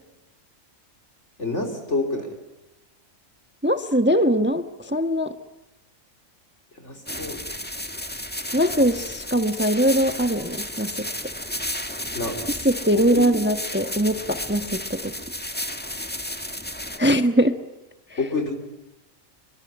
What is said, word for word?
え、ナス遠くない？ナスでもなんかそんな。いや、ナス遠い。ナスしかもさ、いろいろあるよね、ナスって。なナスっていろいろあるなって思った、ナス行った時。奥